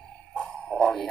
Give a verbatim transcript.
có gì